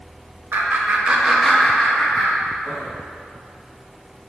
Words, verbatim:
(no speech)